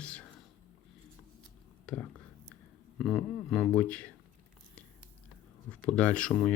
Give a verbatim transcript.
Так, ну, мабуть, в подальшому